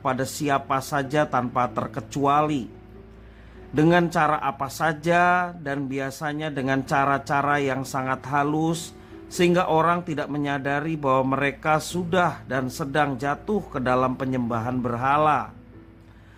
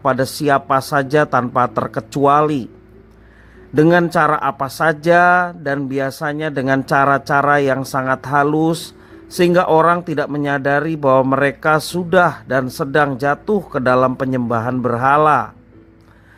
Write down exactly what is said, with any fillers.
pada siapa saja tanpa terkecuali, dengan cara apa saja, dan biasanya dengan cara-cara yang sangat halus, sehingga orang tidak menyadari bahwa mereka sudah dan sedang jatuh ke dalam penyembahan berhala.